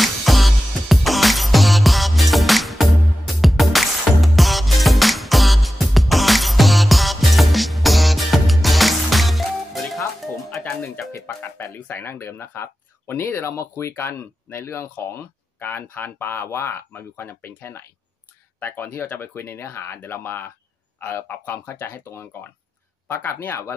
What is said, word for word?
ผมอาจารย์หนึ่งจากเพจปากกัดแปดริ้วแสงนั่งเดิมนะครับวันนี้เดี๋ยวเรามาคุยกันในเรื่องของการพานปลาว่ามันมีความจำเป็นแค่ไหนแต่ก่อนที่เราจะไปคุยในเนื้อหาเดี๋ยวเรามาเอ่อปรับความเข้าใจให้ตรงกันก่อนปลากัดเนี่ยเว